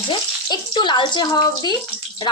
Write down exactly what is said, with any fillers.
একটু লালচে হওয়া অবধি